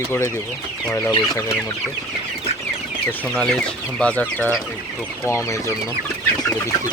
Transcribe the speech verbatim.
করে দেব পয়লা বৈশাখের মধ্যে। তো সোনালির বাজারটা একটু কম, এই জন্য বিক্রি